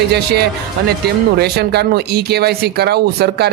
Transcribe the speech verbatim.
જશે અને તેમનું રેશન કાર્ડનું ઈ કેવાયસી કરાવવું સરકાર